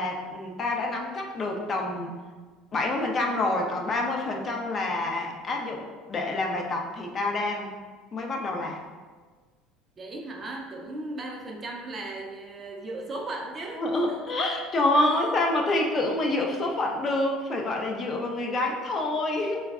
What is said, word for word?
ta đã nắm chắc được tầm bảy mươi phần trăm rồi, còn ba mươi phần trăm là áp dụng để làm bài tập thì ta đang mới bắt đầu làm. Vậy hả? Tưởng ba mươi phần trăm là dựa số phận chứ. Trời ơi, sao mà thi cử mà dựa số phận được, phải gọi là dựa vào người gánh thôi.